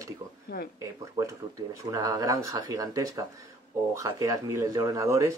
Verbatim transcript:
Mm. Eh, por supuesto, tú tienes una granja gigantesca o hackeas miles de ordenadores